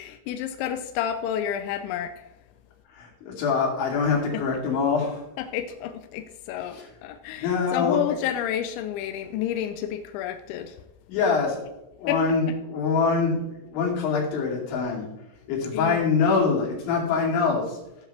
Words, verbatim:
You just got to stop while you're ahead, Mark. So uh, I don't have to correct them all? I don't think so. No. It's a whole generation waiting, needing to be corrected. Yes, one, one, one collector at a time. It's vinyl. It's not vinyls.